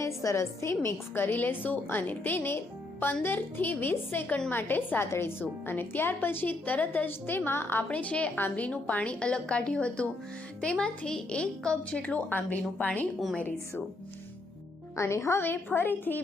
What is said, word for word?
સરસથી mix કરી લેશું અને તેને પંદર થી વીસ સેકન્ડ માટે સાતળીશું અને ત્યાર પછી તરત જ તેમાં આપણે જે આંબલીનું પાણી અલગ કાઢ્યું હતું તેમાંથી એક કપ જેટલું આંબલીનું પાણી ઉમેરીશું અને હવે ફરીથી